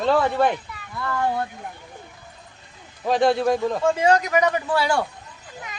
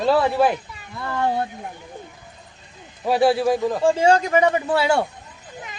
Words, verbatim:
બોલો અજુભાઈ. હા હોત લાગે. ઓ તો અજુભાઈ બોલો. ઓ બેહો કે ફટાફટ મો હેડો.